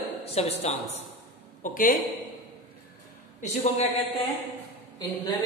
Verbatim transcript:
Substance. Okay, इसी को हम क्या कहते हैं? इन्फ्लेमेटरी